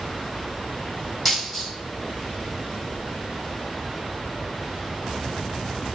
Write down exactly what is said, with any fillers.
(no speech)